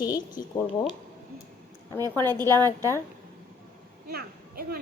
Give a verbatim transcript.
কি করব আমি ওখানে দিলাম একটা না